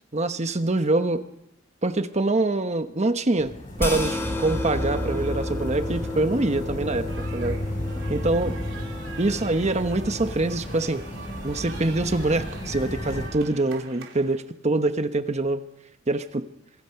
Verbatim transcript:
Nossa, isso do jogo. Porque, tipo, não, não tinha parada de tipo, como pagar pra melhorar seu boneco e, tipo, eu não ia também na época, tá ligado? Então, isso aí era muita sofrência, tipo assim, você perdeu seu boneco, você vai ter que fazer tudo de novo e perder, tipo, todo aquele tempo de novo. E era, tipo,